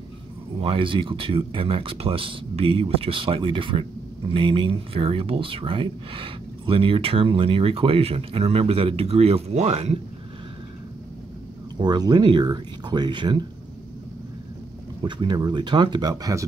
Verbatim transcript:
y is equal to mx plus b with just slightly different naming variables, right? Linear term, linear equation. And remember that a degree of one, or a linear equation, which we never really talked about, has a